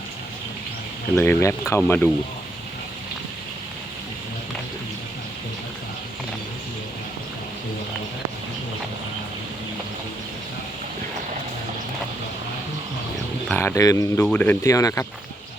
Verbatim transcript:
ก็เลยแวบเข้ามาดูพาเดินดูเดินเที่ยวนะครับ